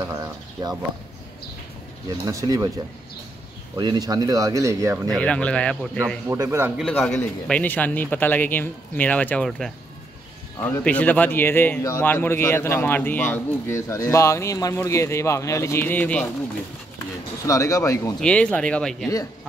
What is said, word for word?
खाया, क्या बात, ये नस्ली बच्चा है और ये निशानी लगा के ले गया अपने रंग लगाया पोटे पोटे पे रंग लगा के ले गया भाई, निशानी पता लगे कि मेरा बच्चा उड़ रहा है। पिछली दफा दिए थे, मार मुड़ गया तो मार दिए, भाग नहीं मार मुड़ गए थे, भागने वाली चीज़ नहीं थी। ये सलारे का भाई कौन सा? ये सलारे का भाई है।